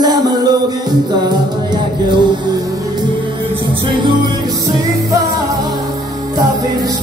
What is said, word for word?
Lad mig lukke en dør, jeg kan åbne en ny. To ting du ikke se før. Der findes